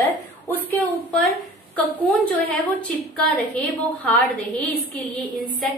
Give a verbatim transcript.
उसके ऊपर ककून जो है वो चिपका रहे, वो हार्ड रहे, इसके लिए इंसेक्ट